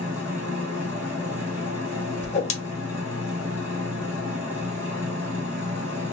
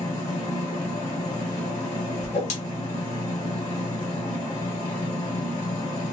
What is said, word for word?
(no speech)